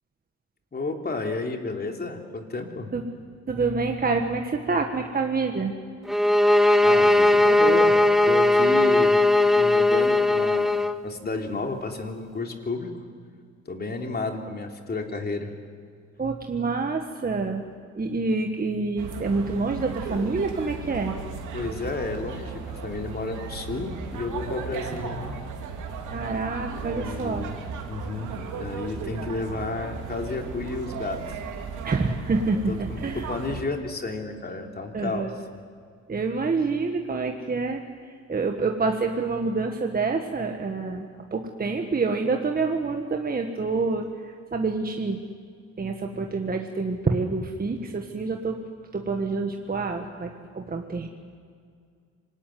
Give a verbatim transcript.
Opa, e aí, beleza? Quanto tempo? Tu- Tudo bem, cara? Como é que você tá? Como é que tá a vida? Ah, a vida tá boa. Tô aqui me mudando para uma cidade nova, passei no concurso público. Tô bem animado com a minha futura carreira. Pô, que massa! E, e- e é muito longe da tua família? Como é que é? Pois é, é longe. Minha família mora no sul e eu vou para Brasília. Caraca, olha só. Uhum. Daí tem que levar a casa e a cuia e os gatos. Tô, tô planejando isso ainda, cara. Tá um Aham. caos. Eu imagino como é que é. Eu, eu eu passei por uma mudança dessa, eh, há pouco tempo e eu ainda tô me arrumando também. Eu tô, sabe, a gente tem essa oportunidade de ter um emprego fixo, assim, eu já tô, tô planejando, tipo, ah, vai comprar um terreno